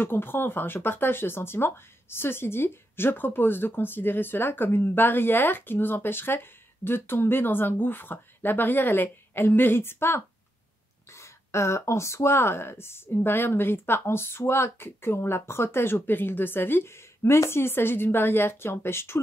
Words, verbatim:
Je comprends, enfin je partage ce sentiment. Ceci dit, je propose de considérer cela comme une barrière qui nous empêcherait de tomber dans un gouffre. La barrière, elle est, elle mérite pas euh, en soi, une barrière ne mérite pas en soi qu'on la protège au péril de sa vie, mais s'il s'agit d'une barrière qui empêche tout le